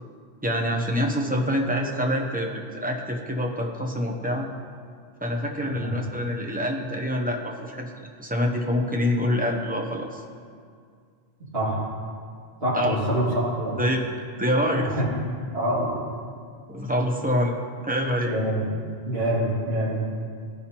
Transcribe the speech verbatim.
يعني عشان يحصل سرطان انت عايز خلايا اكتف كده وبتنقسم وبتاع. فانا فاكر ال- مثلا ال- القلب تقريبا لا ما فيهوش حته الانقسامات دي، فممكن يقول القلب بقى خلاص. صح. صح، اه والسبب صح ده والله. ي- ده يا راجل. اه. خلصان. عيب عليك. جامد جامد جامد.